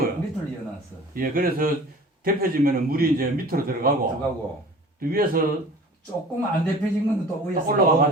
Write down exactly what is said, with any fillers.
밑으로 이어놨어. 예, 그래서 데펴지면 물이 이제 밑으로 들어가고, 들어가고 위에서 조금 안 데펴진 건 또 위에서 올라가.